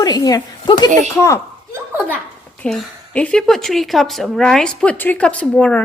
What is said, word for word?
Put it here. Go get the cup. You put that. Okay. If you put three cups of rice, put three cups of water.